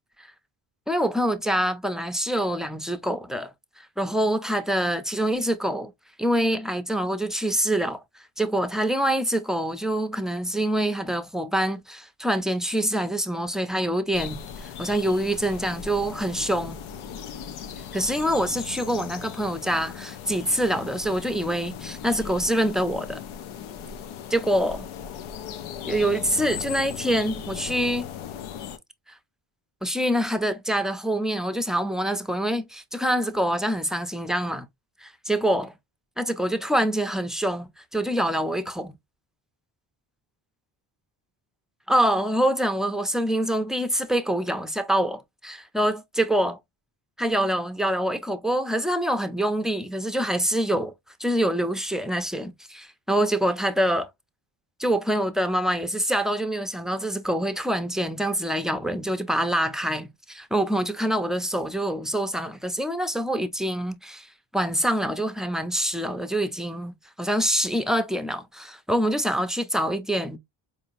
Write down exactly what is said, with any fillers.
因为我朋友家本来是有两只狗的，然后他的其中一只狗因为癌症然后就去世了，结果他另外一只狗就可能是因为他的伙伴突然间去世还是什么，所以他有点好像忧郁症这样，就很凶。可是因为我是去过我那个朋友家几次了的，所以我就以为那只狗是认得我的。结果有有一次，就那一天我去我去那他的家的后面，我就想要摸那只狗，因为就看那只狗好像很伤心这样嘛。结果那只狗就突然间很凶，结果就咬了我一口。哦，然后讲我我生平中第一次被狗咬，吓到我。然后结果它咬了咬了我一口过后，可是它没有很用力，可是就还是有就是有流血那些。然后结果它的就我朋友的妈妈也是吓到，就没有想到这只狗会突然间这样子来咬人，结果就把它拉开。然后我朋友就看到我的手就有受伤了，可是因为那时候已经晚上了，就还蛮迟了的，就已经好像十一二点了。然后我们就想要去早一点。